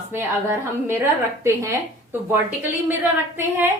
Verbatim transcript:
में अगर हम मिरर रखते हैं तो वर्टिकली मिरर रखते हैं